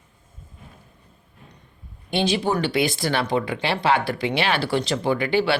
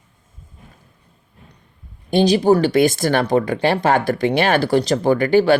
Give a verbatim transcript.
இஞ்சி பூண்டு பேஸ்ட்டு நான் போட்டிருக்கேன், பார்த்துருப்பீங்க. அது கொஞ்சம் போட்டுட்டு இப்போ